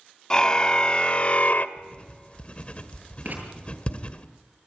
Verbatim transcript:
(no speech)